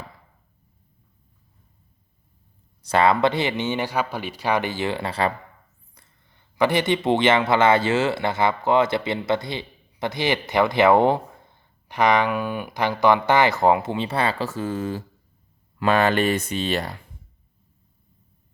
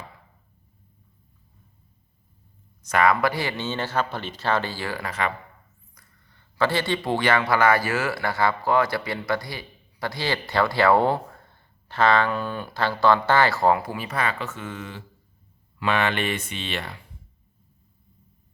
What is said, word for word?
สามประเทศนี้นะครับผลิตข้าวได้เยอะนะครับประเทศที่ปลูกยางพาราเยอะนะครับก็จะเป็นประเทศประเทศแถวแถวทางทางตอนใต้ของภูมิภาคก็คือมาเลเซีย